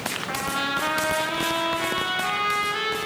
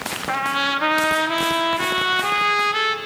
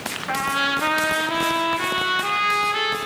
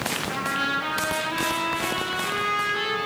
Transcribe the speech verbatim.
(no speech)